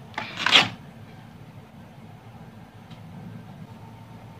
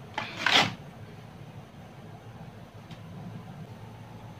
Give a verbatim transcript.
(no speech)